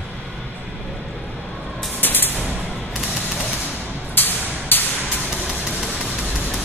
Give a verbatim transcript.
(no speech)